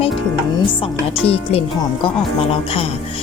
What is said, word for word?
ไม่ถึงสองนาทีกลิ่นหอมก็ออกมาแล้วค่ะ